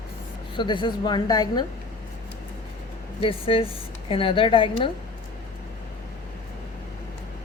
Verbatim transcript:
So this is one diagonal, this is another diagonal,